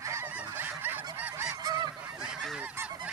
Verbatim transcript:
(no speech)